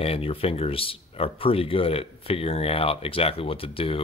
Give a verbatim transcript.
and your fingers are pretty good at figuring out exactly what to do